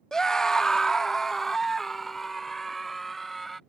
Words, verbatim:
(no speech)